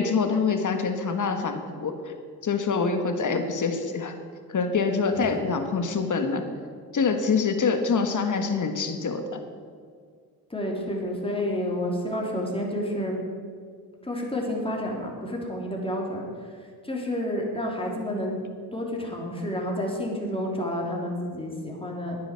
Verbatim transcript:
之后他会形成强大的反扑，就是说我以后再也不学习了，可能别人说再也不想碰书本了。这个其实这这种伤害是很持久的。对，确实，所以我希望首先就是重视个性发展嘛，不是统一的标准，就是让孩子们能多去尝试，然后在兴趣中找到他们自己喜欢的